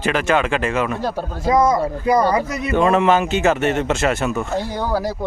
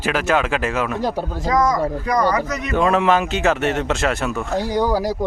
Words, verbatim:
ਜਿਹੜਾ ਝਾੜ ਘਟੇਗਾ ਹੁਣ ਹੁਣ ਮੰਗ ਕੀ ਕਰਦੇ ਤੇ ਪ੍ਰਸ਼ਾਸਨ ਤੋਂ?